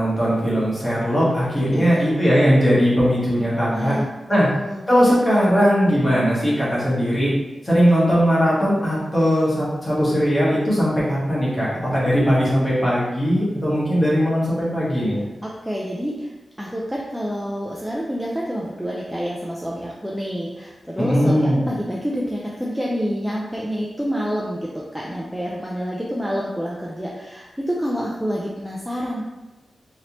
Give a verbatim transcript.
nonton film Sherlock akhirnya itu ya yang jadi pemicunya Kakak. Nah, kalau sekarang gimana sih Kakak sendiri? Sering nonton maraton atau sa satu serial itu sampai kapan nih, Kak? Apakah dari pagi sampai pagi atau mungkin dari malam sampai pagi nih? Oke, jadi aku kan kalau sekarang tinggal kan cuma berdua nih Kak ya sama suami aku nih. Terus suami aku Mhm. pagi-pagi udah berangkat kerja nih, nyampenya itu malam gitu Kak, nyampe rumahnya lagi tuh malam pulang kerja. Itu kalau aku lagi penasaran